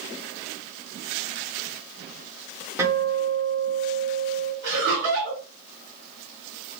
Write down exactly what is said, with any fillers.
(no speech)